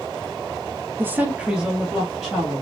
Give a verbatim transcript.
The sentries on the block tower